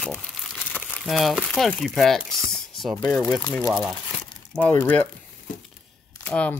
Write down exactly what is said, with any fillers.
possible. Now, quite a few packs, so bear with me while I while we rip. Um,